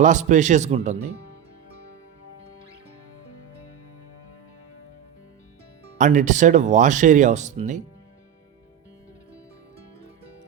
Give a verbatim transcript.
చాలా స్పేషియస్గా ఉంటుంది. అండ్ ఇటు సైడ్ వాష్ ఏరియా వస్తుంది.